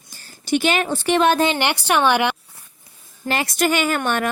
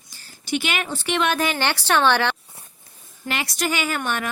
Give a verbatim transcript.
ठीक है। उसके बाद है नेक्स्ट हमारा नेक्स्ट है हमारा